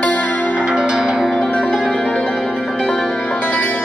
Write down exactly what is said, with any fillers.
(no speech)